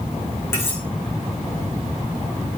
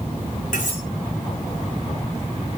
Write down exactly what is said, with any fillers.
(no speech)